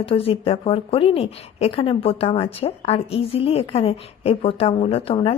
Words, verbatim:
তো জিপ ব্যবহার করিনি, এখানে বোতাম আছে আর ইজিলি এখানে এই বোতামগুলো তোমরা